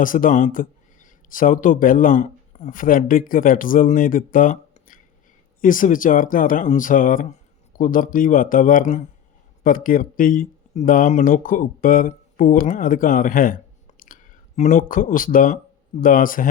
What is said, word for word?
ਸਿਧਾਂਤ ਸਭ ਤੋਂ ਪਹਿਲਾਂ ਫਰੈਡਰਿਕ ਰੈਟਜ਼ਲ ਨੇ ਦਿੱਤਾ। ਇਸ ਵਿਚਾਰਧਾਰਾ ਅਨੁਸਾਰ ਕੁਦਰਤੀ ਵਾਤਾਵਰਨ ਪ੍ਰਕਿਰਤੀ ਦਾ ਮਨੁੱਖ ਉੱਪਰ ਪੂਰਨ ਅਧਿਕਾਰ ਹੈ। ਮਨੁੱਖ ਉਸ ਦਾ ਦਾਸ ਹੈ।